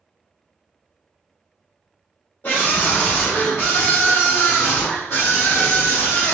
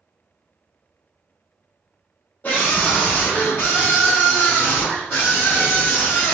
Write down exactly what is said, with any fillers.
(no speech)